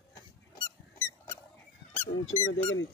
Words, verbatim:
উঁচু করে দেখে নিচ্ছি।